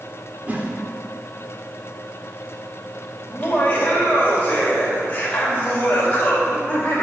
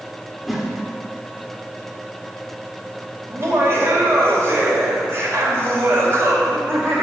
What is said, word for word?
Why, hello there, and welcome.